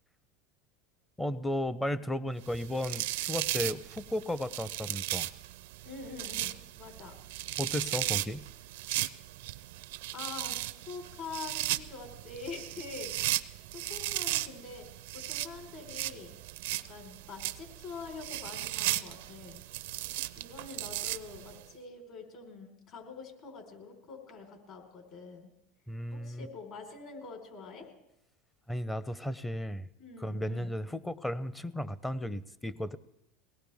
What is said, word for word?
어, 너 말 들어보니까 이번 휴가 때 후쿠오카 갔다 왔다면서. 응, 응, 응. 맞아. 어땠어, 거기? 아, 후쿠오카 참 좋았지. 후쿠오카는 근데 보통 사람들이 약간 맛집 투어하려고 많이 가는 것 같아. 이번에 나도 맛집을 좀 가보고 싶어가지고 후쿠오카를 갔다 왔거든. 혹시 음, 뭐 맛있는 거 좋아해? 아니, 나도 사실 그 몇 응, 년 전에 응, 후쿠오카를 한번 친구랑 갔다 온 적이 있, 있거든?